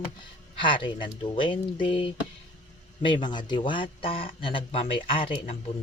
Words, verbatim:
hari ng duwende, may mga diwata na nagmamay-ari ng bundok.